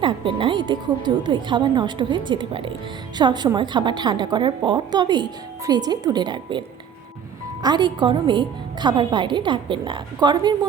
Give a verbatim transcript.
রাখবেন না, এতে খুব দ্রুতই খাবার নষ্ট হয়ে যেতে পারে। সব সময় খাবার ঠান্ডা করার পর তবেই ফ্রিজে তুলে রাখবেন। আর এই গরমে খাবার বাইরে রাখবেন না। গরমের